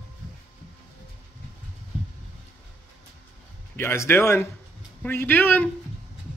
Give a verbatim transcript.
You guys doing? What are you doing?